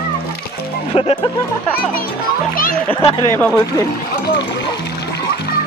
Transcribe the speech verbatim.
Ano yung mamusin? Ano yung mamusin?